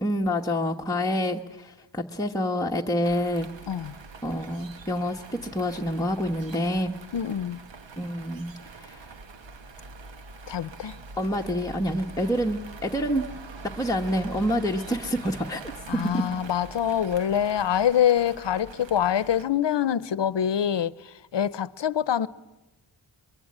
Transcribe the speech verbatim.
음, 맞아. 과외 같이 해서 애들, 어. 어, 영어 스피치 도와주는 거 하고 있는데, 응, 응. 음, 잘 못해? 엄마들이, 아니, 아니, 애들은, 애들은 나쁘지 않네. 엄마들이 스트레스 받아. 아, 맞아. 원래 아이들 가리키고 아이들 상대하는 직업이 애 자체보다는